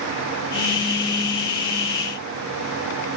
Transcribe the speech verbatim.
Shh.